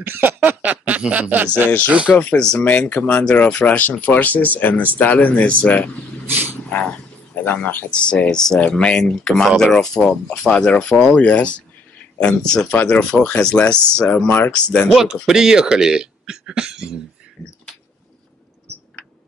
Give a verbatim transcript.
Zhukov is the main commander of Russian forces, and Stalin is, uh, uh, I don't know how to say, it's the main commander father. of all, father of all, yes. And the father of all has less uh, marks than вот, Zhukov. Приехали.